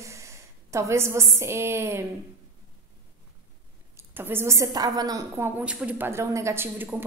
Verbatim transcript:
Talvez você... Talvez você estava com algum tipo de padrão negativo de comportamento